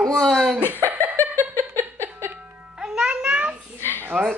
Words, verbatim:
One. Bananas. What?